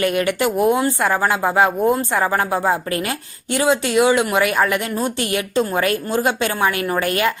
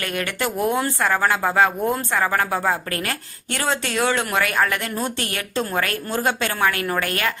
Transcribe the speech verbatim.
எடுத்து ஓம் சரவண பவ ஓம் சரவண பவ அப்படின்னு இருபத்தி ஏழு முறை அல்லது நூத்தி எட்டு முறை முருகப்பெருமானினுடைய